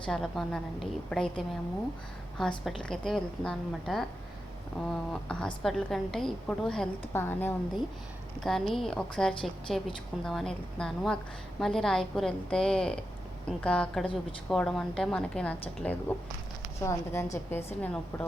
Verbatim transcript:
చాలా బాగున్నానండి. ఇప్పుడైతే మేము హాస్పిటల్కి అయితే వెళ్తున్నాం అనమాట. హాస్పిటల్ కంటే ఇప్పుడు హెల్త్ బాగానే ఉంది, కానీ ఒకసారి చెక్ చేయించుకుందామని వెళ్తున్నాను. మళ్ళీ రాయపూర్ వెళ్తే ఇంకా అక్కడ చూపించుకోవడం అంటే మనకి నచ్చట్లేదు. సో అందుకని చెప్పేసి నేను ఇప్పుడు